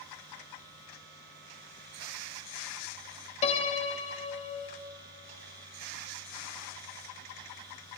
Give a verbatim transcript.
(no speech)